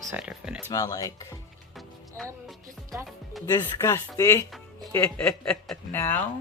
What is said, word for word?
cider vinegar. Smell like? Um, disgusting. Disgusting? Yeah. Now